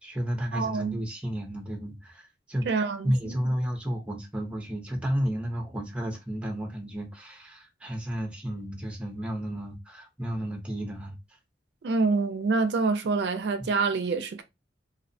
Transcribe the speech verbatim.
学了大概整整哦，六七年了，对吧？就这样子。每周都要坐火车过去，就当年那个火车的成本，我感觉还是挺就是没有那么没有那么低的。嗯，那这么说来，他家里也是